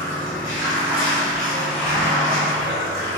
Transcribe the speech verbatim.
(no speech)